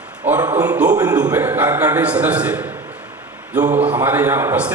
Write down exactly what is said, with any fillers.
और उन दो बिंदु पे कार्यकारिणी सदस्य जो हमारे यहाँ उपस्थित